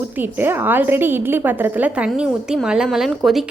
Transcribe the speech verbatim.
ஊற்றிட்டு ஆல்ரெடி இட்லி பாத்திரத்தில் தண்ணி ஊற்றி மலை மலைன்னு கொதிக்க